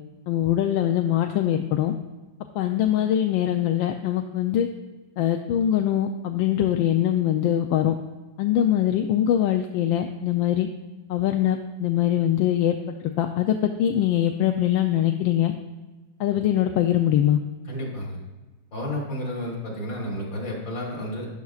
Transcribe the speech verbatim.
நம்ம உடல்ல வந்து மாற்றம் ஏற்படும். அப்ப அந்த மாதிரி நேரங்கள்ல நமக்கு வந்து அ தூங்கணும் அப்படின்ற ஒரு எண்ணம் வந்து வரும். அந்த மாதிரி உங்க வாழ்க்கையில இந்த மாதிரி பவர் நேப் இந்த மாரி வந்து ஏற்பட்டுருக்கா? அத பத்தி நீங்க எப்படி எப்படிலாம் நினைக்கிறீங்க? அத பத்தி என்னோட பகிர முடியுமா? கண்டிப்பாங்க. பவர் நாப்புங்கிறது வந்து பார்த்தீங்கன்னா, நம்மளுக்கு வந்து எப்பலாம் வந்து